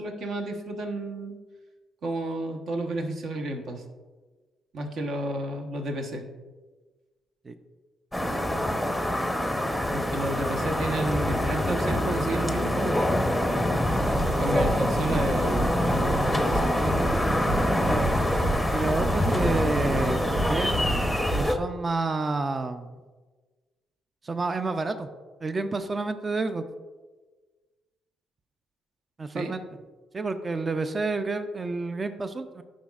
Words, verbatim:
los que más disfrutan como todos los beneficios del Game Pass, más que los, los de P C. Sí. Porque los de P C tienen diferentes opciones para conseguir los juegos. Como la persona de... Y los otros que son más... Son más... es más barato. El Game Pass solamente de Xbox. Mensualmente. ¿Sí? Sí, porque el de P C, el Game, el Game Pass Ultimate,